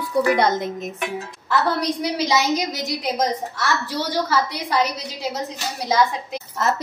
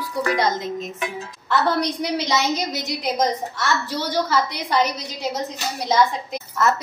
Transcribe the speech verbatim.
उसको भी डाल देंगे इसमें। अब हम इसमें मिलाएंगे वेजिटेबल्स। आप जो जो खाते हैं सारी वेजिटेबल्स इसमें मिला सकते हैं। आप